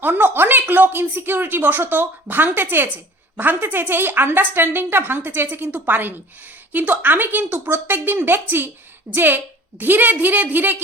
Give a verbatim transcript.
অন্য অনেক লোক ইনসিকিউরিটি বশত ভাঙতে চেয়েছে ভাঙতে চেয়েছে এই আন্ডারস্ট্যান্ডিংটা ভাঙতে চেয়েছে, কিন্তু পারেনি। কিন্তু আমি কিন্তু প্রত্যেক দিন দেখছি যে ধীরে ধীরে ধীরে